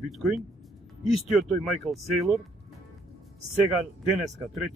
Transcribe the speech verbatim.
биткоин. Истиот тој Майкл Сейлор сега денеска трети